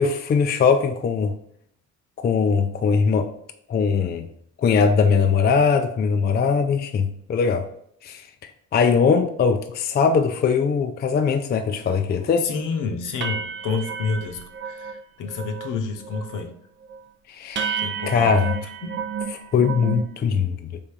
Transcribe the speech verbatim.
Eu fui no shopping com, com, com o irmão, com o cunhado da minha namorada, com minha namorada, enfim, foi legal. Aí on, oh, sábado foi o casamento, né, que eu te falei que ia ter. Sim, sim. Como que... Meu Deus. Tem que saber tudo disso. Como que foi? Fiquei um pouco. Cara, foi muito lindo.